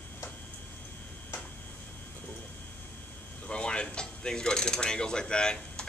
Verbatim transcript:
Cool. So if I wanted things to go at different angles like that,